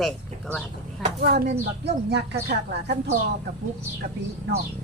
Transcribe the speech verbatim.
แตกก็ว่ากันว่าแม่นบักย่อมยักษ์คักๆล่ะคันพอกับปุกกะปิเนาะ